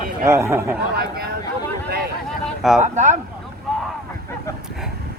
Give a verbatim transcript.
ครับ